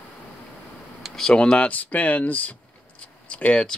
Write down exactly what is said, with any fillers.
So when that spins, it's